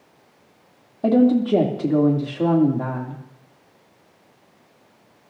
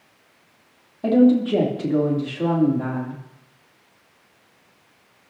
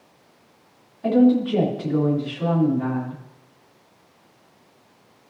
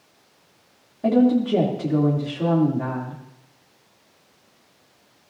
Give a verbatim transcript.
I don't object to going to Schlangenbad.